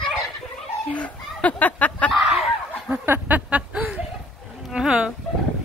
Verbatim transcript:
Uh-huh.